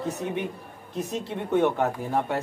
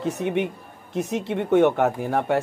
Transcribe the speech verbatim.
किसी भी किसी की भी कोई औकात नहीं है, ना पैसे